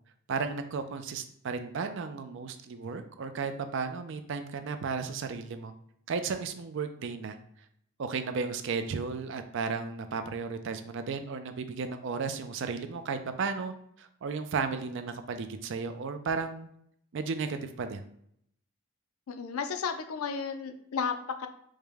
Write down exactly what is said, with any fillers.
Parang nagko-consist pa rin ba ng mostly work or kahit papaano may time ka na para sa sarili mo? Kahit sa mismong workday na, okey na ba yung schedule at parang napa-prioritize mo na din or nabibigyan ng oras yung sarili mo kahit papaano or yung family na nakapaligid sa'yo or parang medyo negative pa din? Mm, masasabi ko ngayon napaka